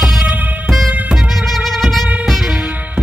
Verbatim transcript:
(no speech)